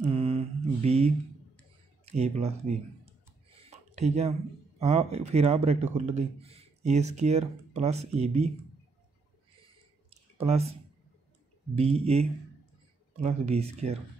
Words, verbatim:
B ए plus B, ठीक है। आ फिर आ ब्रैकेट खुल गई, ए square plus A B plus B A plus B square.